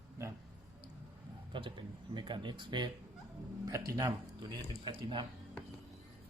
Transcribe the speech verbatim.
นะก็จะเป็นอเมริกันเอ็กซ์เพรสแพลตินัมตัวนี้เป็นแพลตินัม